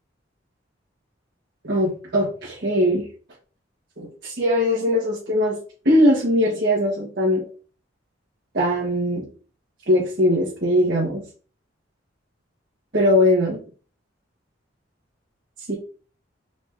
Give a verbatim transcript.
O- ok. Sí, a veces en esos temas las universidades no son tan, tan flexibles que digamos. Pero bueno, sí.